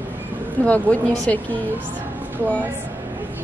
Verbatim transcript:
Новогодние всякие есть. Класс.